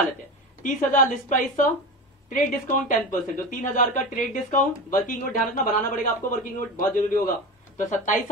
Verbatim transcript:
लेते हैं। तीस हजार list price, trade discount ten percent, तो तीन हजार का ट्रेड डिस्काउंट, वर्किंग नोट ध्यान रखना बनाना पड़ेगा आपको, वर्किंग नोट बहुत जरूरी होगा। तो सत्ताईस